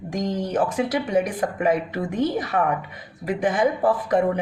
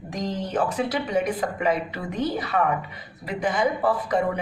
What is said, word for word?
the oxygenated blood is supplied to the heart with the help of coronary